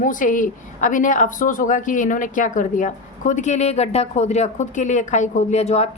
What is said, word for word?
मुंह से ही अब इन्हें अफसोस होगा कि इन्होंने क्या कर दिया, खुद के लिए गड्ढा खोद लिया, खुद के लिए खाई खोद लिया, जो आप